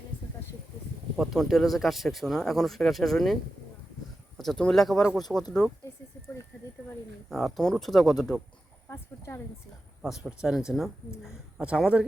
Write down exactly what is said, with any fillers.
বর্তমান টেলসে কাজ শিখছো না, এখনো শেখা শেষ হয়নি? আচ্ছা, তুমি লেখাপড়া করছো কতটুকু? এসএসসি পরীক্ষা দিতে পারিনি। আর তোমার উচ্চতা কতটুকু? পাঁচ ফুট চার ইঞ্চি। পাঁচ ফুট চার ইঞ্চি না? আচ্ছা, আমাদের